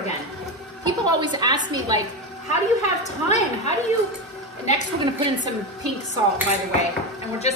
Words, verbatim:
again. People always ask me, like, how do you have time? How do you... Next, we're going to put in some pink salt, by the way. And we're just